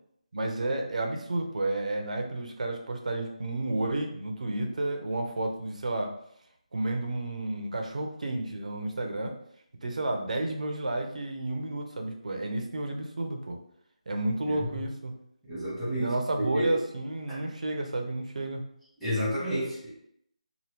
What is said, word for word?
Mas é, é absurdo, pô. É, é na época dos caras postarem tipo, um oi no Twitter, ou uma foto de, sei lá, comendo um cachorro quente no Instagram, e ter, sei lá, dez milhões de likes em um minuto, sabe? Tipo, é nesse nível de absurdo, pô. É muito louco É, isso. E na exatamente. nossa bolha, Porque, assim, não chega, sabe? Não chega. exatamente.